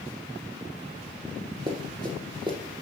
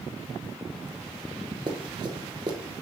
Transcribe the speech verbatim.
(no speech)